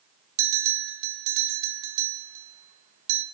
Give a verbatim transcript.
(no speech)